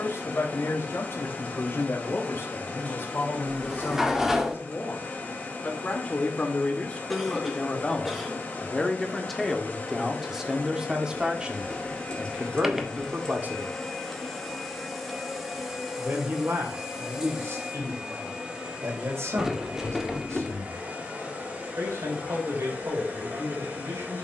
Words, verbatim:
The Buccaneers jumped to the conclusion that overspending was following the Revolutionary War. But gradually, from the reduced crew of the Arabella, a very different tale leaked out to stem their satisfaction and convert them to perplexity. Then he laughed, at least he laughed, and yet some. Trace and cultivate poetry under the conditions